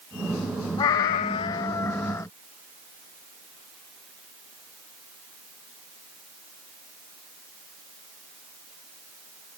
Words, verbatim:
(no speech)